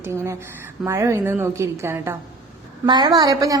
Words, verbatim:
ഇങ്ങനെ മഴ പെയ്യുന്നത് നോക്കിയിരിക്കുകയാണ് കേട്ടോ. മഴ മാറിയപ്പോൾ